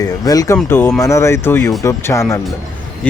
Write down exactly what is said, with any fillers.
Welcome to మన రైతు YouTube channel.